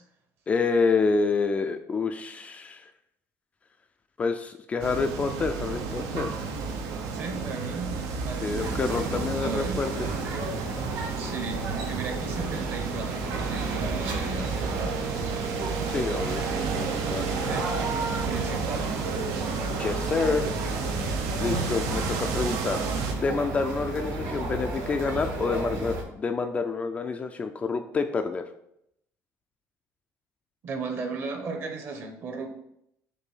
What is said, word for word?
Eh, ush, pues que Harry Potter, Harry Potter. Sí, también. Sí, Harry aunque Potter. Ron también es re fuerte. Sí, que mira aquí setenta y cuatro por ciento para Harry Potter. Sí, obvio. Sí, sí, claro. Yes, sir. Listo, me toca preguntar. ¿Demandar una organización benéfica y ganar o demandar, demandar una organización corrupta y perder? Demandar una organización corrupta.